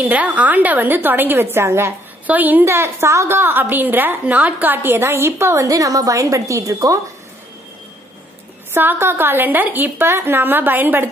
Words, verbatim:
ஆண்டை வந்து தொடங்கி வச்சாங்க. சோ இந்த சாகா அப்படின்ற நாட்காட்டியை தான் இப்ப வந்து நம்ம பயன்படுத்திட்டு இருக்கோம். சாகா காலண்டர் இப்ப நாம பயன்படுத்த